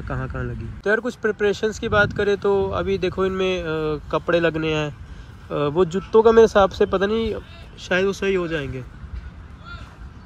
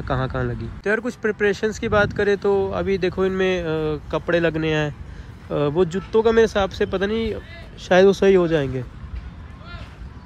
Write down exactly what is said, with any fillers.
कहाँ कहाँ लगी। तो यार कुछ प्रिपरेशंस की बात करें तो अभी देखो इनमें आ, कपड़े लगने हैं, आ, वो जूतों का मेरे हिसाब से पता नहीं शायद वो सही हो जाएंगे।